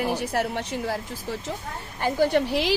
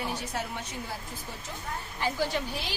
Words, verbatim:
చేశారు, మషిన్ ద్వారా చూసుకోవచ్చు. అండ్ కొంచెం హెవీ